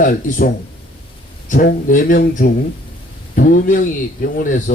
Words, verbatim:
이송 총 네 명 중 두 명이 병원에서